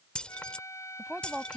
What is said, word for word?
The